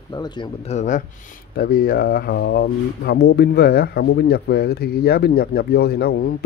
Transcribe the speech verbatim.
đó là chuyện bình thường ha. Tại vì uh, họ họ mua pin về á, họ mua pin Nhật về thì cái giá pin Nhật nhập vô thì nó cũng